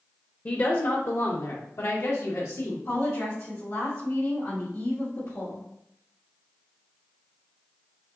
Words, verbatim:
He does not belong there, but I guess you have seen. Paul addressed his last meeting on the eve of the poll.